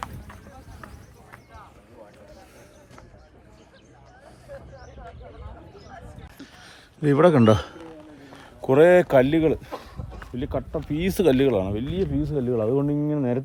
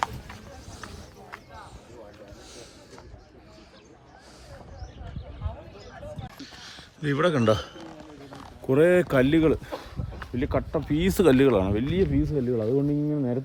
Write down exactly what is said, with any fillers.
ഇവിടെ കണ്ടോ കുറേ കല്ലുകൾ, വലിയ കട്ട പീസ് കല്ലുകളാണ്, വലിയ പീസ് കല്ലുകൾ. അതുകൊണ്ട് ഇങ്ങനെ നിരത്തി